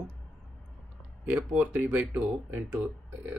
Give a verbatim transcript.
A four three by two into